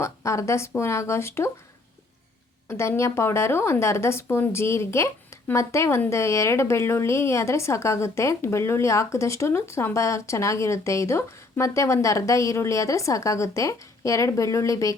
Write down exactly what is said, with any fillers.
ಅರ್ಧ ಸ್ಪೂನ್ ಆಗೋಷ್ಟು ಧನಿಯಾ ಪೌಡರು, ಒಂದು ಅರ್ಧ ಸ್ಪೂನ್ ಜೀರಿಗೆ ಮತ್ತು ಒಂದು ಎರಡು ಬೆಳ್ಳುಳ್ಳಿ ಆದರೆ ಸಾಕಾಗುತ್ತೆ. ಬೆಳ್ಳುಳ್ಳಿ ಹಾಕಿದಷ್ಟು ಸಾಂಬಾರು ಚೆನ್ನಾಗಿರುತ್ತೆ ಇದು. ಮತ್ತು ಒಂದು ಅರ್ಧ ಈರುಳ್ಳಿ ಆದರೆ ಸಾಕಾಗುತ್ತೆ. ಎರಡು ಬೆಳ್ಳುಳ್ಳಿ ಬೇಕು.